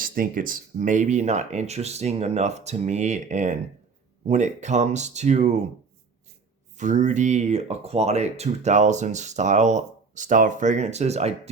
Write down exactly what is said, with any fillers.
just think it's maybe not interesting enough to me. And when it comes to fruity aquatic two thousand style style fragrances, I